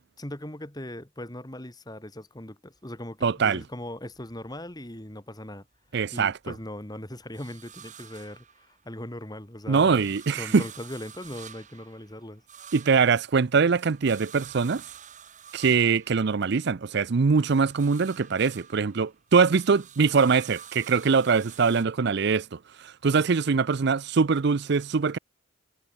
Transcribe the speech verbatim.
Siento como que te puedes normalizar esas conductas. O sea, como que dices Total, como esto es normal y no pasa nada. Y pues exacto. no, no necesariamente tiene que ser algo normal. O No, sea, y, son conductas violentas, no, no hay que normalizarlas. y te darás cuenta de la cantidad de personas que, que lo normalizan. O sea, es mucho más común de lo que parece. Por ejemplo, tú has visto mi forma de ser, que creo que la otra vez estaba hablando con Ale de esto. Tú sabes que yo soy una persona súper dulce, súper